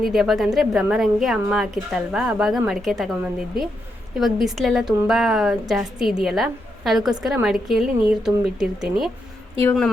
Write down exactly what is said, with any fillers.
ಇದು ಯಾವಾಗಂದರೆ ಬ್ರಹ್ಮರಂಗೆ ಅಮ್ಮ ಹಾಕಿತ್ತಲ್ವ, ಆವಾಗ ಮಡಿಕೆ ತಗೊಂಬಂದಿದ್ವಿ. ಇವಾಗ ಬಿಸಿಲೆಲ್ಲ ತುಂಬ ಜಾಸ್ತಿ ಇದೆಯಲ್ಲ, ಅದಕ್ಕೋಸ್ಕರ ಮಡಿಕೆಯಲ್ಲಿ ನೀರು ತುಂಬಿಟ್ಟಿರ್ತೀನಿ. ಇವಾಗ ನಮ್ಮ